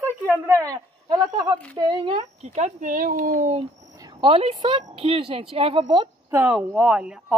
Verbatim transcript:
aqui, André. Ela tava bem aqui. Cadê o... Olha isso aqui, gente. Erva botão, olha.